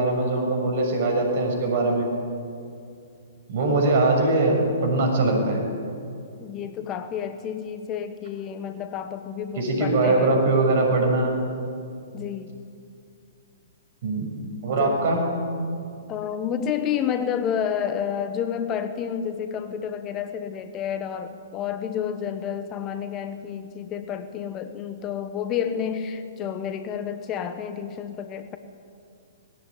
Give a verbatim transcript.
बारे में जो हमको मूल्य सिखाए जाते हैं उसके बारे में, वो मुझे आज भी पढ़ना अच्छा लगता है। ये तो काफी अच्छी चीज है कि मतलब आप अभी भी किसी बुक्स की पढ़ते हैं। बायोग्राफी वगैरह पढ़ना। जी। हम्म, और आपका? अ, मुझे भी मतलब अ, अ, जो मैं पढ़ती हूँ जैसे कंप्यूटर वगैरह से रिलेटेड और और भी जो जनरल सामान्य ज्ञान की चीज़ें पढ़ती हूँ ब- तो वो भी अपने जो मेरे घर बच्चे आते हैं ट्यूशन वगैरह